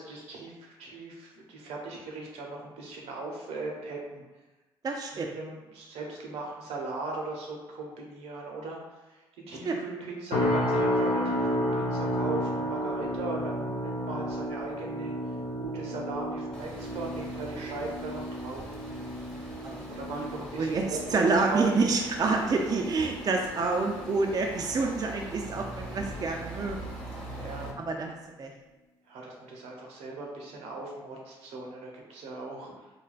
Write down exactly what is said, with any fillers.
das tief tief die Fertiggerichte dann noch 'n bisschen auf äh, peppen Das mit stimmt. 'nem selbstgemachten Salat oder so kombinieren oder die Stimmt. Tiefkühlpizza, man kann sich einfach 'ne Tiefkühlpizza kaufen, Margherita, und dann nimmt man halt seine eigene gute Salami vom Metzger und legt da die Scheiben dann noch drauf. Oder manchmal noch 'n Obwohl bisschen jetzt Provolone Salami drauf. nicht grade die das A und O der Gesundheit ist, auch wenn wir's gern mögen. Ja. Aber da hast du recht. Ja, dass man das einfach selber 'n bisschen aufmotzt so, ne? Da gibt's ja auch